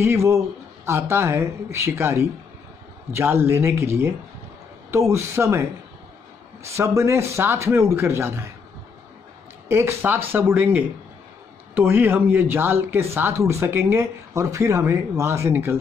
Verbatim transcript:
ही वो आता है शिकारी जाल लेने के लिए, तो उस समय सब ने साथ में उड़कर जाना है। एक साथ सब उड़ेंगे तो ही हम ये जाल के साथ उड़ सकेंगे और फिर हमें वहाँ से निकल